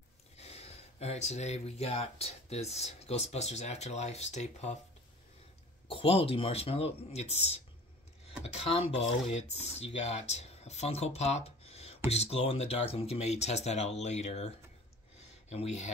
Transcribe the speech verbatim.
Alright, today we got this Ghostbusters Afterlife Stay Puft quality marshmallow. It's a combo. It's you got a Funko Pop, which is glow in the dark, and we can maybe test that out later. And we have